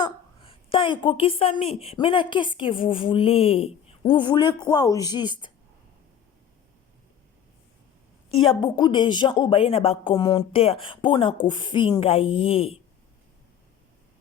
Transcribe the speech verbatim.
Tant ekokisami. Maintenant, qu'est-ce que vous voulez? Vous voulez quoi au juste? Il y a beaucoup de gens au baye na ba commentaire pour na kofinga ye.